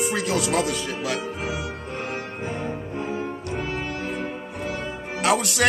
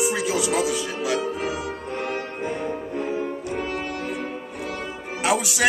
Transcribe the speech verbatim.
freaky on some other shit, but I would say